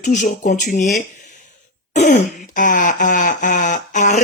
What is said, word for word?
toujours continuer à, à, à, à